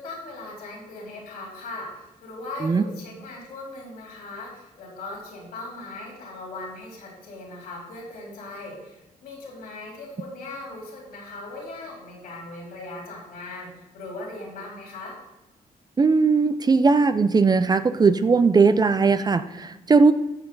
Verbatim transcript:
ตั้งเวลาแจ้งเตือนให้พักค่ะหรือว่าเช็คงานช่วงหนึ่งนะคะแล้วก็เขียนเป้าหมายแต่ละวันให้ชัดเจนนะคะเพื่อเตือนใจมีจุดไหนที่คุณเนี่ยรู้สึกนะคะว่ายากในการเว้นระยะจากงานหรือว่าเรียนบ้างไหมคะอืมที่ยากจริงๆเลยนะคะก็คือช่วง deadline อะค่ะจะรู้